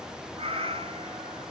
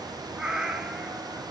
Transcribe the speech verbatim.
(no speech)